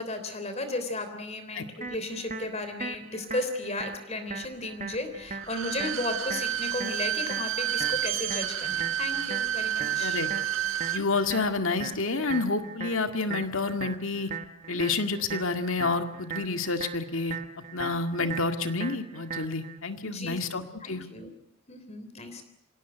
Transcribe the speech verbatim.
बहुत अच्छा लगा जैसे आपने ये मेंटर रिलेशनशिप के बारे में डिस्कस किया, एक्सप्लेनेशन दी मुझे और मुझे भी बहुत कुछ सीखने को मिला है कि कहाँ पे किसको कैसे जज करना है। Thank you very much. Correct. You also have a nice day and hopefully आप ये मेंटोर मेंटी रिलेशनशिप्स के बारे में और खुद भी रिसर्च करके अपना मेंटोर चुनेंगी बहुत जल्दी। Thank you. Ji, nice ji. Talking to you. Thank you. Hmm, hmm. Nice